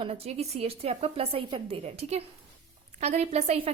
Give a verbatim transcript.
होना चाहिए कि सी एच थ्री आपका प्लस आई इफेक्ट दे रहा है, ठीक है। अगर ये प्लस आई इफेक्ट